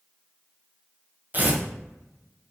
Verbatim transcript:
(no speech)